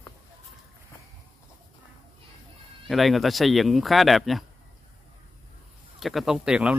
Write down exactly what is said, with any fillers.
Ở đây người ta xây dựng cũng khá đẹp nha, chắc có tốn tiền lắm.